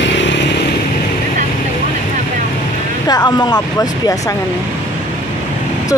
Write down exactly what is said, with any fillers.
Gak omong apa biasa ngene.